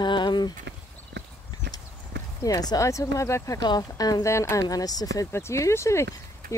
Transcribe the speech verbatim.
Um, yeah, so I took my backpack off and then I managed to fit, but usually you